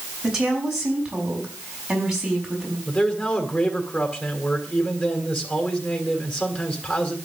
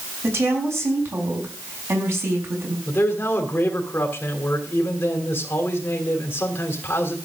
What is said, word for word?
The tale was soon told and received with them. But there is now a graver corruption at work, even than this always negative and sometimes positive